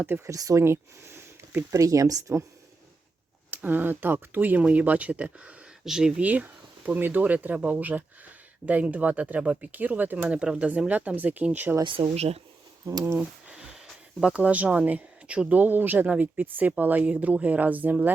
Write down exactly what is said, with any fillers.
в Херсоні підприємство. Так, туї мої, бачите, живі. Помідори треба вже день-два та треба пікірувати. У мене, правда, земля там закінчилася вже. Баклажани чудово, вже навіть підсипала їх другий раз землею.